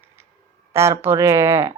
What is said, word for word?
তারপরে